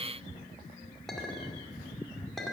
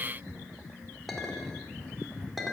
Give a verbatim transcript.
(no speech)